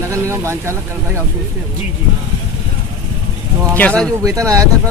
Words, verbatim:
नगर निगम वाहन चालक कर्मचारी आउटसोर्स थे जी जी। तो हमारा जो वेतन आया था